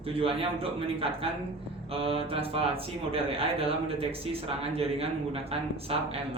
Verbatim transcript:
Tujuannya untuk meningkatkan uh, transparansi model A I dalam mendeteksi serangan jaringan menggunakan S A P and